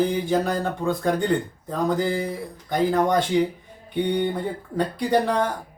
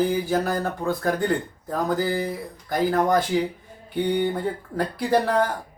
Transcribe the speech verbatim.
ज्यांना ज्यांना पुरस्कार दिले त्यामध्ये काही नावं अशी आहे की म्हणजे नक्की त्यांना